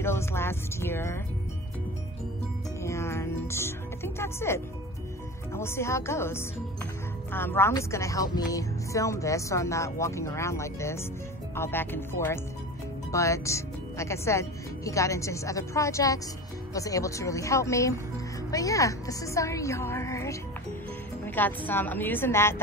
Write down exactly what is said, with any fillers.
Those last year, and I think that's it, and we'll see how it goes. um, Rami's gonna help me film this so I'm not walking around like this all back and forth, but like I said, he got into his other projects, wasn't able to really help me, but yeah, this is our yard. We got some, I'm using that